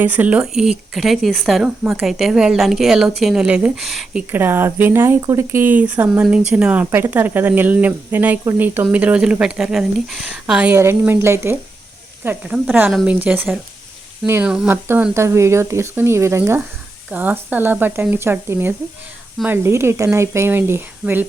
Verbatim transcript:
ప్లేసుల్లో ఇక్కడే తీస్తారు. మాకైతే వెళ్ళడానికి ఎలా చేయలేదు. ఇక్కడ వినాయకుడికి సంబంధించిన పెడతారు కదా, నెల వినాయకుడిని తొమ్మిది రోజులు పెడతారు కదండి, ఆ అరేంజ్మెంట్లు అయితే కట్టడం ప్రారంభించేశారు. నేను మొత్తం అంతా వీడియో తీసుకుని ఈ విధంగా కాస్త అలా బట్టని చాటు తినేసి మళ్ళీ రిటర్న్ అయిపోయామండి. వెళ్ళి